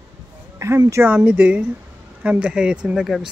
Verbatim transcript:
Həm camidir, həm də həyətində qəbirstanlıqdır.